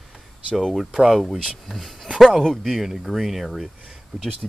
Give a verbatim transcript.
So it would probably probably be in the green area, but just to